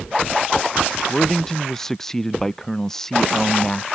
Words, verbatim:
Worthington was succeeded by Colonel C. L. Mack.